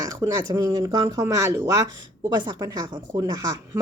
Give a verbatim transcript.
คุณอาจจะมีเงินก้อนเข้ามาหรือว่าอุปสรรคปัญหาของคุณนะคะ